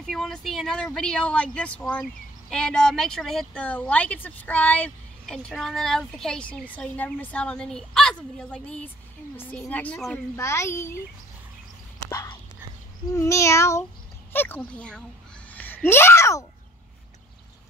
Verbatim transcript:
If you want to see another video like this one, and uh, make sure to hit the like and subscribe and turn on the notifications so you never miss out on any awesome videos like these. We'll see you next one. Bye. Bye. Meow. Hickle meow. Meow!